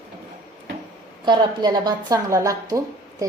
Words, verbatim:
करपलेला भात चांगला लागतो.